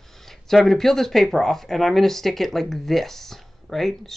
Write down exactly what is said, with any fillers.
So I'm going to peel this paper off, and I'm going to stick it like this, right?